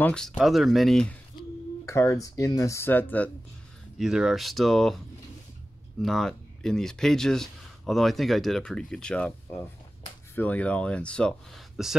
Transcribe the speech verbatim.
Amongst other mini cards in this set that either are still not in these pages, although I think I did a pretty good job of filling it all in. So the set